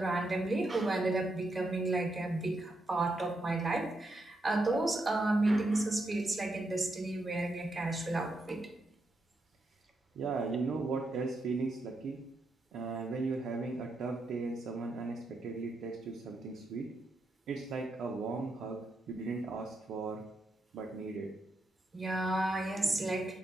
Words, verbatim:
randomly who ended up becoming like a big part of my life. Uh, those uh, meetings just feels like a destiny wearing a casual outfit. Yeah, you know what else feelings lucky? Uh, when you're having a tough day and someone unexpectedly texts you something sweet. It's like a warm hug you didn't ask for but needed. Yeah, yes, like